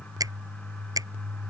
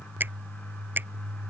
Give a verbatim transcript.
(no speech)